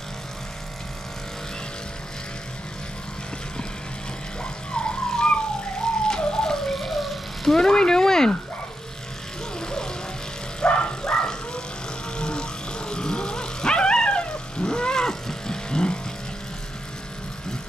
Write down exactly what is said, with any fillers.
What are we doing?